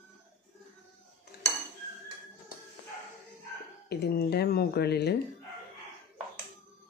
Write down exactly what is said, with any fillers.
ഇതിൻ്റെ മുകളിൽ